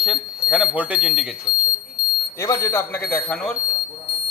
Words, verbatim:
এখানে voltage indicate করছে। এবার যেটা আপনাকে দেখানোর